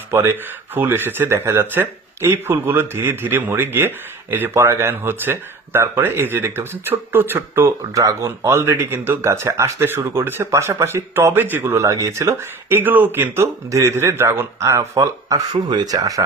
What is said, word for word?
পরে ফুল এসেছে দেখা যাচ্ছে। এই ফুলগুলো ধীরে ধীরে মরে গিয়ে এই যে পরাগায়ন হচ্ছে। তারপরে এই যে দেখতে পাচ্ছেন ছোট্ট ছোট্ট ড্রাগন অলরেডি কিন্তু গাছে আসতে শুরু করেছে। পাশাপাশি টবে যেগুলো লাগিয়েছিল এগুলোও কিন্তু ধীরে ধীরে ড্রাগন ফল শুরু হয়েছে আসা।